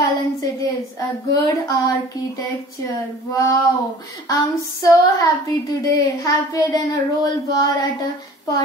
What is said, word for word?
Balance it is a good architecture. Wow, I'm so happy today, happier than a roll bar at a party.